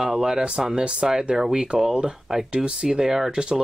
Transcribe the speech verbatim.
uh, lettuce on this side. They're a week old. I do see they are just a little